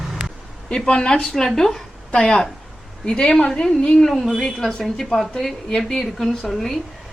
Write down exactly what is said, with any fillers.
இப்போ நட்ஸ் லட்டு தயார். இதே மாதிரி நீங்களும் உங்கள் வீட்டில் செஞ்சு பார்த்து எப்படி இருக்குன்னு சொல்லி